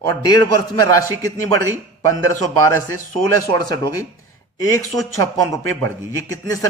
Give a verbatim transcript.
और डेढ़ वर्ष में राशि कितनी बढ़ गई, पंद्रह सौ बारह से सोलह सौ अड़सठ हो गई, एक सौ छप्पन रुपए बढ़ गई। ये कितने समय